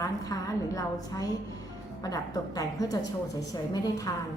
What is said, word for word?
ร้านค้าหรือเราใช้ประดับตกแต่งเพื่อจะโชว์เฉยๆไม่ได้ทาน